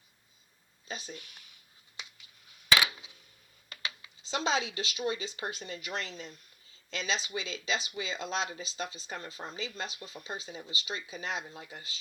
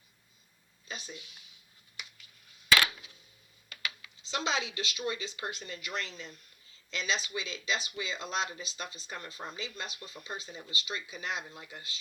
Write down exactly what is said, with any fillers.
That's it. Somebody destroyed this person and drained them. And that's where it, that's where a lot of this stuff is coming from. They messed with a person that was straight conniving, like a